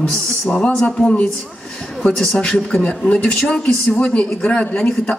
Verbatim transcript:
слова запомнить, хоть и с ошибками. Но девчонки сегодня играют, для них это